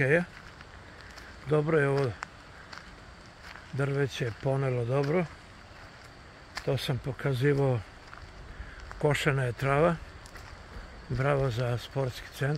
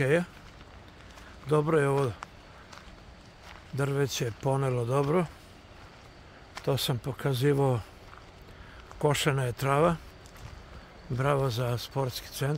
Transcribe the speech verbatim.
je. Dobro je ovo drveće ponelo dobro. To sam pokazivao, košena je trava. Bravo za sportski centar.